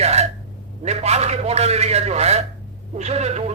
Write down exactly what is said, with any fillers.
क्या है, नेपाल के बॉर्डर एरिया जो है उसे जो